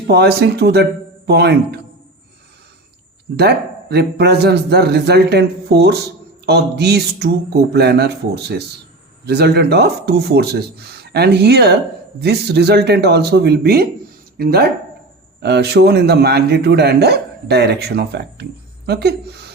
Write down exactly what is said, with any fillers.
passing through that point that represents the resultant force of these two coplanar forces, resultant of two forces. And here this resultant also will be in that uh, shown in the magnitude and uh, direction of acting. Okay.